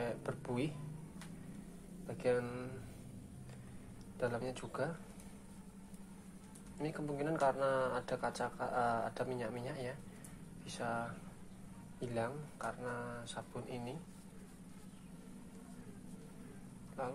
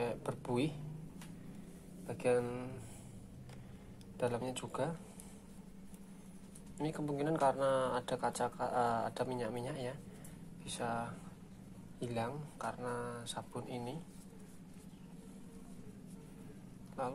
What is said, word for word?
berbuih, bagian dalamnya juga. Ini kemungkinan karena ada kaca, uh, ada minyak-minyak ya, bisa hilang karena sabun ini.